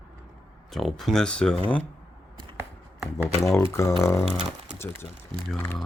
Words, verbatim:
자, 오픈했어요. 뭐가 나올까? 자, 자, 이야.